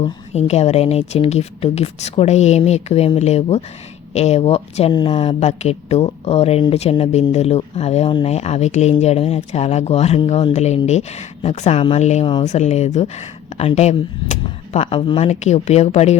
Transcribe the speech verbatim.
ఇంకెవరైనా ఇచ్చిన gift gifts కూడా ఏమీ ఎక్కువేమీ లేవు. ఏవో చిన్న బకెట్టు, ఓ రెండు చిన్న బిందులు అవే ఉన్నాయి. అవి క్లీన్ చేయడమే నాకు చాలా ఘోరంగా ఉందిలేండి. నాకు సామాన్లు ఏం అవసరం లేదు. అంటే మనకి ఉపయోగపడి